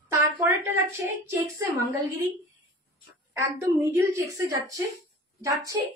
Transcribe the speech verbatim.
তারপরেরটা যাচ্ছে চেক্সে মঙ্গলগিরি, একদম মিডিল চেক্সে যাচ্ছে যাচ্ছে